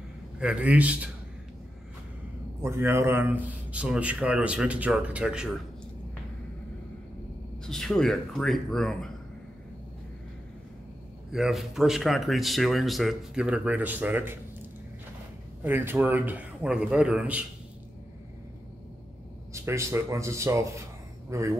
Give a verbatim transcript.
Head east, looking out on some of Chicago's vintage architecture. This is truly a great room. You have brushed concrete ceilings that give it a great aesthetic. Heading toward one of the bedrooms, a space that lends itself really